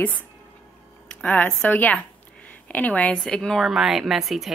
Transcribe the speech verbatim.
Uh, so yeah, anyways, ignore my messy table.